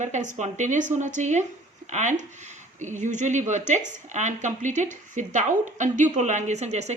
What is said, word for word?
का स्पॉन्टेनियस होना चाहिए and usually vertex and completed without undue prolongation, जैसे